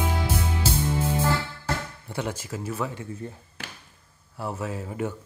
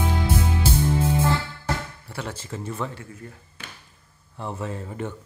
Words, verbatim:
Nói thật là chỉ cần như vậy thôi quý vị ạ. À, về mà được